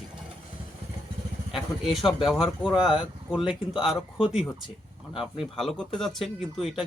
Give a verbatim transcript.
এখন এসব ব্যবহার করা করলে কিন্তু আরও ক্ষতি হচ্ছে, মানে আপনি ভালো করতে যাচ্ছেন কিন্তু এটা